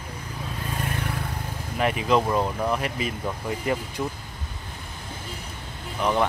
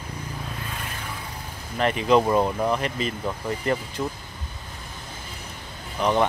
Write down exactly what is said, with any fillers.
Hôm nay thì GoPro nó hết pin rồi, hơi tiếc một chút. Đó các